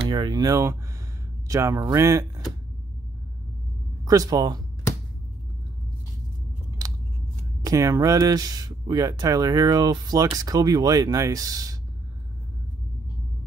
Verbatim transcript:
You already know. Ja Morant. Chris Paul. Cam Reddish. We got Tyler Hero. Flux. Kobe White. Nice.